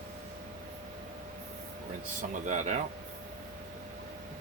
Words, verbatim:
Rinse some of that out.